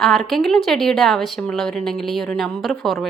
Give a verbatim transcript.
ആർക്കെങ്കിലും ചെടിയുടെ ആവശ്യമുള്ളവരുണ്ടെങ്കിൽ ഈ ഒരു നമ്പർ ഫോർവേഡ്